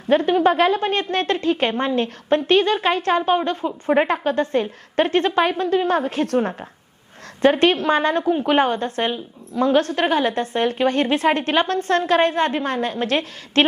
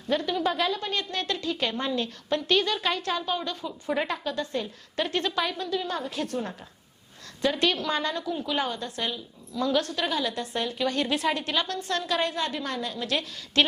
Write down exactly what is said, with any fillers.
जर तुम्ही बघायला पण येत नाही तर ठीक आहे, मान्य, पण ती जर काही चाल पावडं पुढे टाकत असेल तर तिचं पाय पण तुम्ही मागे खेचू नका. जर ती मानानं कुंकू लावत असेल, मंगळसूत्र घालत असेल किंवा हिरवी साडी, तिला पण सण करायचा अभिमान आहे, म्हणजे तिला